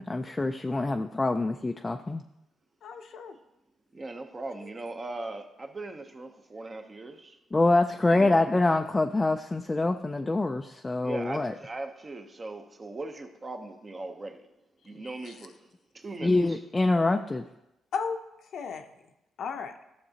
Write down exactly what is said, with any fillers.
I'm sure she won't have a problem with you talking. I'm sure. Yeah, no problem. You know, uh, I've been in this room for four and a half years. Well, that's great. I've been on Clubhouse since it opened the doors, so yeah, what? I, I have too. So, so what is your problem with me already? You've known me for two minutes. You interrupted. Okay. All right.